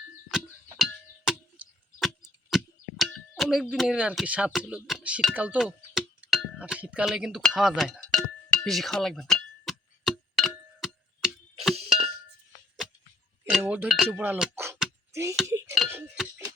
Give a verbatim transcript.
অনেক দিনের আর কি স্বাদ ছিল, শীতকাল তো, আর শীতকালে কিন্তু খাওয়া যায় না, বেশি খাওয়া লাগবে না। এর ধৈর্য পড়া লক্ষ্য।